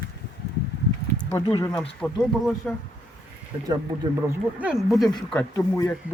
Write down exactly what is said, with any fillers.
Бо дуже нам сподобалося. Хоча б будемо розводити, ну, будемо шукати, тому як